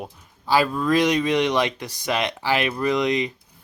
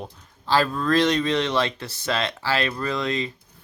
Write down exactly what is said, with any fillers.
I really, really like this set. I really